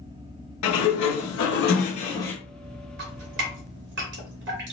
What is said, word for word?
(no speech)